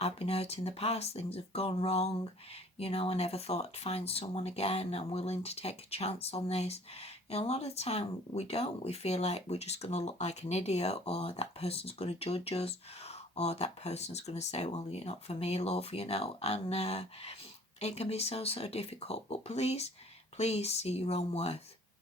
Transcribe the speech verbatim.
I've been hurt in the past, things have gone wrong, you know, I never thought I'd find someone again, I'm willing to take a chance on this. And a lot of the time we don't, we feel like we're just going to look like an idiot, or that person's going to judge us, or that person's going to say, well, you're not for me, love, you know, and uh, it can be so, so difficult. But please, please see your own worth.